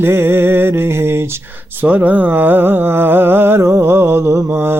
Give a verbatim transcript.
hiç sorar olmaz.